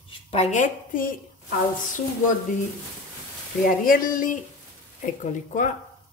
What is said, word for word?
Spaghetti al sugo di friarielli, eccoli qua.